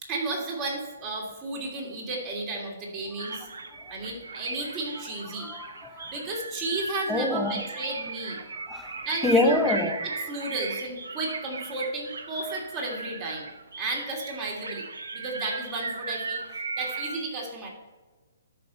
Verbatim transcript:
And what's the one uh, food you can eat at any time of the day means? I mean, anything cheesy. Because cheese has never Oh, betrayed me. And simple, yeah. it's noodles and quick, comforting, perfect for every time. And customizable. Because that is one food I feel that's easily customized.